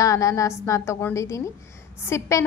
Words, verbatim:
ಅನಾನಸ್ನ ತೊಗೊಂಡಿದ್ದೀನಿ. ಸಿಪ್ಪೆ